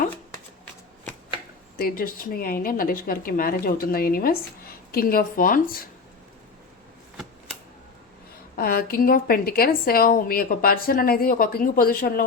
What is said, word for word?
తేజస్విని అయినే నరేష్ గారికి మ్యారేజ్ అవుతుందా universe. King of wands, king of pentacles. మీ యొక్క పర్సన్ అనేది ఒక కింగ్ పొజిషన్లో